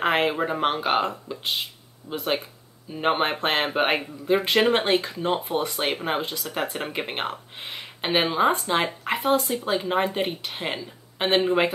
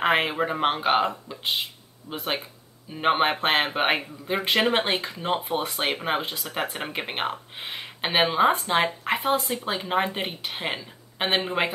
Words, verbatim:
I read a manga, which was like not my plan, but I legitimately could not fall asleep, and I was just like, that's it, I'm giving up. And then last night I fell asleep at like nine thirty, ten, and then wake